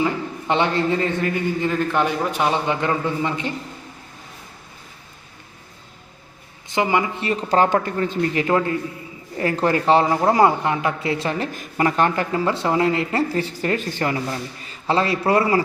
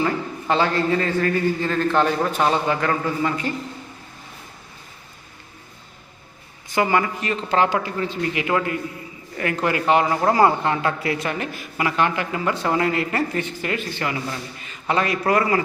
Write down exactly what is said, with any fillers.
ఉన్నాయి. అలాగే engineering Srinidhi engineering college కూడా చాలా దగ్గర ఉంటుంది మనకి. సో మనకి ఈ యొక్క ప్రాపర్టీ గురించి మీకు ఎటువంటి ఎంక్వైరీ కావాలన్నా కూడా మనం కాంటాక్ట్ చేయొచ్చండి. మన contact number seven nine eight nine three six three six seven number అండి. అలాగే ఇప్పటివరకు మన